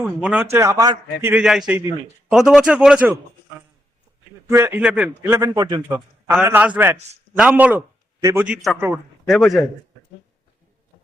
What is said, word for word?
মনে হচ্ছে আবার ফিরে যায় সেই দিনে। কত বছর পড়েছো? ইলেভেন ইলেভেন পর্যন্ত আমরা লাস্ট ব্যাচ। নাম বলো। দেবজিৎ চক্রবর্তী। দেবজিৎ